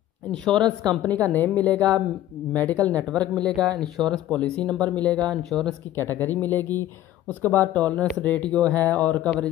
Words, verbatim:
insurance company का name मिलेगा, medical network मिलेगा, इंश्योरेंस पॉलिसी नंबर मिलेगा, इंश्योरेंस की कैटेगरी मिलेगी, उसके बाद टॉलरेंस रेटियो है और कवरेज